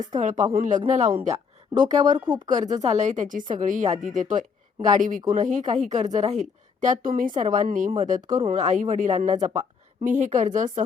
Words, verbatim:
स्थळ पाहून लग्न लावून द्या. डोक्यावर खूप कर्ज झालंय, त्याची सगळी यादी देतोय. गाडी विकूनही काही कर्ज राहील, त्यात तुम्ही सर्वांनी मदत करून आई वडिलांना जपा. मी हे कर्ज